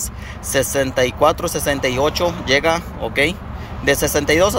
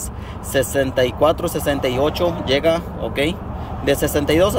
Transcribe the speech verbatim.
sesenta y cuatro, sesenta y ocho llega, ok. De sesenta y dos